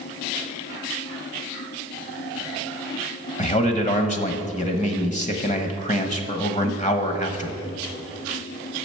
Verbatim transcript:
I held it at arm's length, yet it made me sick, and I had cramps for over an hour afterwards.